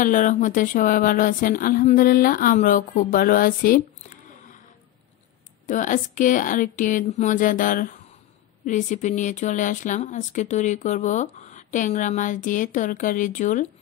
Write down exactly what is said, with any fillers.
আল্লাহর রহমতে সবাই ভালো আছেন, আলহামদুলিল্লাহ আমরাও খুব ভালো আছি। তো আজকে আরেকটি মজাদার রেসিপি নিয়ে চলে আসলাম। আজকে তৈরি করব ট্যাংরা মাছ দিয়ে তরকারি ঝোল।